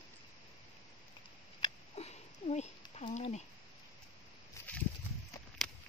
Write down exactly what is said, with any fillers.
อุ้ยพังแล้วนี่